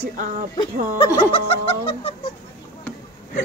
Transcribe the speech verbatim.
Up.